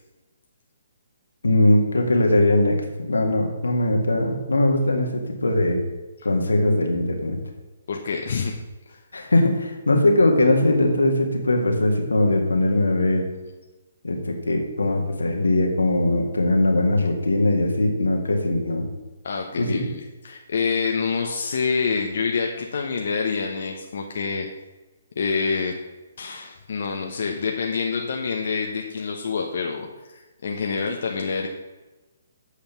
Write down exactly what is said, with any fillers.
Mm, creo que le daría next. No, no, no me da- no me gustan ese tipo de consejos del internet. Porque, No sé, como que no soy tanto de ese tipo de personas así como de ponerme a ver este que cómo empezar el día, cómo tener una buena rutina y así. No, casi no. ah, ok, ¿Tú sí? ok. Eh, no sé, yo diría que también le daría next, como que, eh, no, no sé, dependiendo también de, de quién lo suba, pero en general también le daría.